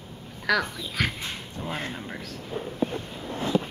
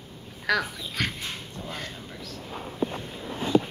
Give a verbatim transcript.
Oh, yeah. A lot of numbers.